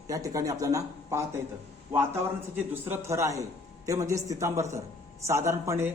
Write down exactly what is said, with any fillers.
त्या ठिकाणी आपल्याला पाहता येतं. वातावरणाचं जे दुसरं थर आहे ते म्हणजे स्थितांबर थर. साधारणपणे